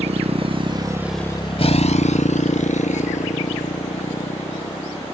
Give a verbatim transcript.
(no speech)